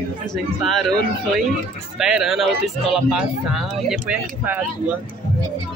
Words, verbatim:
A gente parou, não foi? Esperando a outra escola passar e depois é que vai a tua.